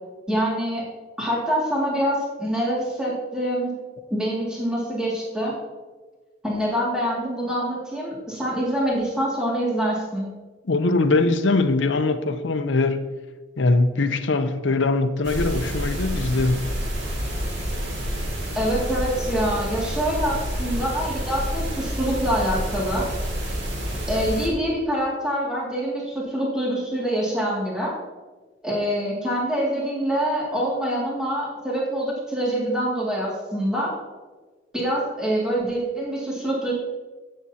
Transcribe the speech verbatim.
Yani, hatta sana biraz neler hissettim, benim için nasıl geçti, hani, neden beğendim bunu anlatayım. Sen izlemediysen sonra izlersin. Olur mu? Ben izlemedim. Bir anlat bakalım eğer yani büyük ihtimal böyle anlattığına göre hoşuma gider izlerim. Evet, evet ya. Ya şöyle aslında aslında suçlulukla alakalı. Eee, Lee diye bir karakter var. Derin bir suçluluk duygusuyla yaşayan biri. Eee, kendi elleriyle olmayan ama sebep olduğu bir trajediden dolayı aslında biraz, eee, böyle derin bir suçluluk